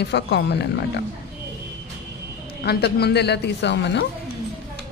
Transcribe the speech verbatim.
For common అన్నమాట. అంతకుముందు ఎలా తీసాము మనం